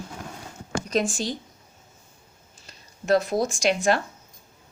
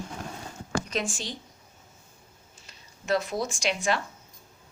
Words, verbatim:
You can see the fourth stanza.